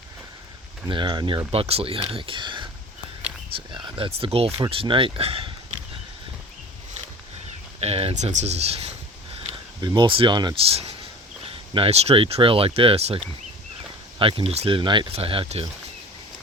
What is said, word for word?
uh, near Buxley, I think. So yeah, that's the goal for tonight. And since this is be mostly on a nice straight trail like this, I can I can just do it at night if I have to.